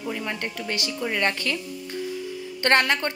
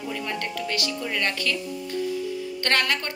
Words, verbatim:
পরিমাণটা একটু বেশি করে রাখি। তো রান্না করতে